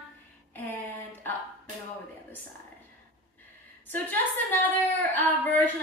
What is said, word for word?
and up and over the other side. So just another uh, version